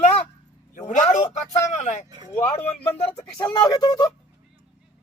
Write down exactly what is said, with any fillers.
एवढ्या लोकात सांगालाय वाढवण बंदराचं कशाला नाव घेतो तू?